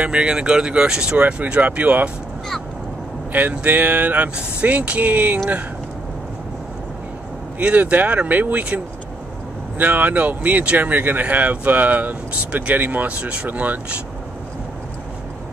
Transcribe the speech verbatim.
You're gonna go to the grocery store after we drop you off. And then I'm thinking either that or maybe we can... No, I know. Me and Jeremy are gonna have uh, spaghetti monsters for lunch.